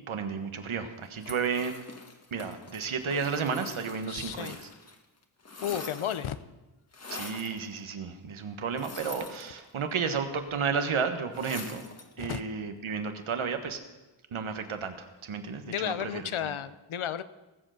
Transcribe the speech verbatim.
por ende hay mucho frío. Aquí llueve, mira, de siete días a la semana está lloviendo cinco días. Uh, qué mole. Sí, sí, sí, sí, es un problema, pero uno que ya es autóctono de la ciudad, yo por ejemplo, eh, viviendo aquí toda la vida, pues no me afecta tanto, ¿sí me entiendes? De debe hecho, haber mucha, debe haber